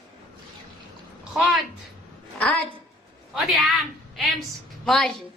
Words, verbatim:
خود. هاد. خود يا عم امس. ماشي.